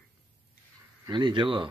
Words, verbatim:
Ini Jawa.